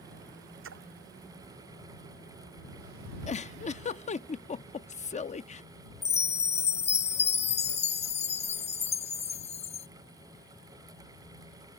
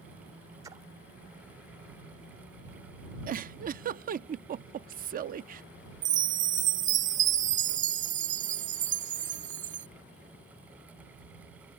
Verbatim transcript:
I know, silly.